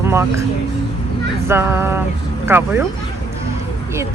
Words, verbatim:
Мак за кавою. І